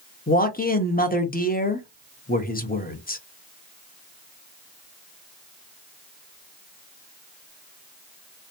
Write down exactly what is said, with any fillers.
"Walk in, mother dear," were his words.